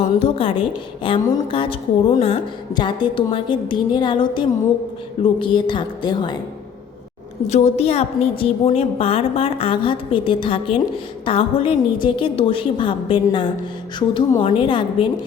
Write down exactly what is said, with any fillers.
অন্ধকারে এমন কাজ করো না যাতে তোমাকে দিনের আলোতে মুখ লুকিয়ে থাকতে হয়। যদি আপনি জীবনে বারবার আঘাত পেতে থাকেন তাহলে নিজেকে দোষী ভাববেন না, শুধু মনে রাখবেন